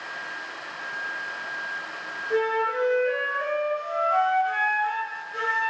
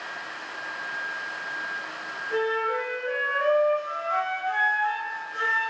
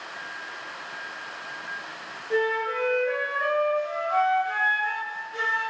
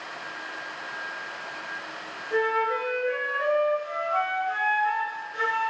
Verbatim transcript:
(no speech)